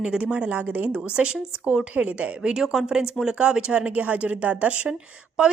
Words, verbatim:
ನಿಗದಿ ಮಾಡಲಾಗಿದೆ ಎಂದು ಸೆಷನ್ಸ್ ಕೋರ್ಟ್ ಹೇಳಿದೆ. ವಿಡಿಯೋ ಕಾನ್ಫರೆನ್ಸ್ ಮೂಲಕ ವಿಚಾರಣೆಗೆ ಹಾಜರಿದ್ದ ದರ್ಶನ್